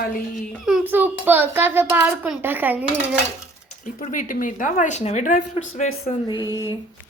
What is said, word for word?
Super కథ పాడుకుంటా కానీ ఇప్పుడు వీటి మీద వైష్ణవి డ్రై ఫ్రూట్స్ వేస్తుంది.